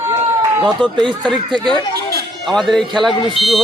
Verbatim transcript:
গত তেইশ তারিখ থেকে আমাদের এই খেলাগুলি শুরু